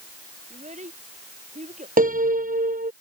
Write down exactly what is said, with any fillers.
You ready? Here we go.